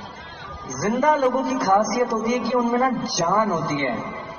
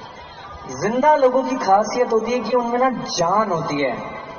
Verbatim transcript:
जिंदा लोगों की खासियत होती है कि उनमें ना जान होती है।